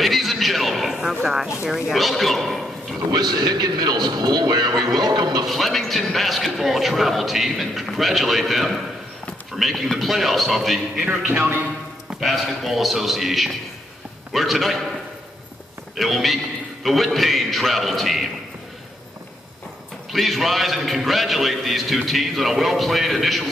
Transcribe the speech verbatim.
Ladies and gentlemen. Oh gosh, here we go. Welcome to the Wissahickon Middle School, where we welcome the Flemington basketball travel team and congratulate them for making the playoffs of the Inter-County Basketball Association, where tonight they will meet the Whitpain travel team. Please rise and congratulate these two teams on a well-played initial